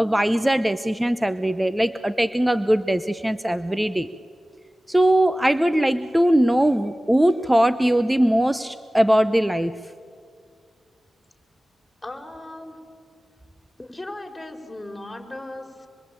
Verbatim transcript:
wiser decisions every day, like uh, taking a good decisions every day. So I would like to know who taught you the most about the life. Um, you know, it is not a